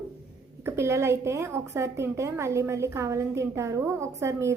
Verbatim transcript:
ఇక పిల్లలు అయితే ఒకసారి తింటే మళ్ళీ మళ్ళీ కావాలని తింటారు. ఒకసారి మీరు